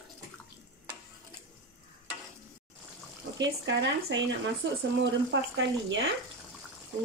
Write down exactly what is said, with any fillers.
Okey, sekarang saya nak masuk semua rempah sekali ya.